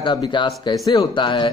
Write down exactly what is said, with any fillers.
का विकास कैसे होता है